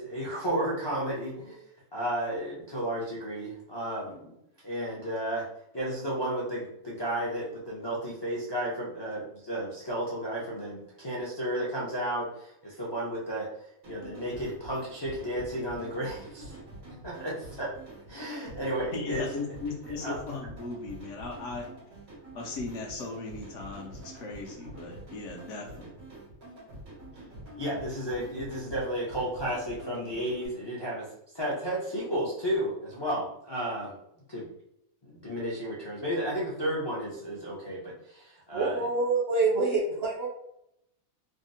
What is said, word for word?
a horror comedy uh, to a large degree. Um, and uh, yeah, this is the one with the, the guy that with the melty face guy from uh, the skeletal guy from the canister that comes out. It's the one with the you know the naked punk chick dancing on the graves. Anyway, yeah, it's, it's, it's a fun movie, man. I, I I've seen that so many times. It's crazy, but yeah, definitely. Yeah, this is a this is definitely a cult classic from the eighties. It did have a, it's had sequels too as well. Uh, to diminishing returns. Maybe the, I think the third one is is okay, but uh, wait, wait, wait.